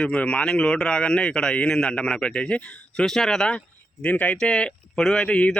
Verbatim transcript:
Morning load రాగానే ఇక్కడ ఈనిందంట మనకు వచ్చేసి. చూసినారు కదా, దీనికైతే పొడవు అయితే ఈత